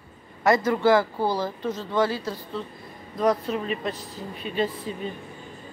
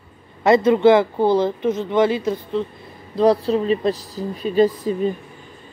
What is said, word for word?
А это другая кола, тоже два литра, сто двадцать рублей почти, нифига себе.